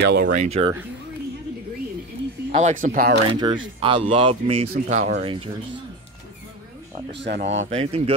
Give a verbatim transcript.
Yellow Ranger. I like some Power Rangers. I love me some Power Rangers. five percent off. Anything good?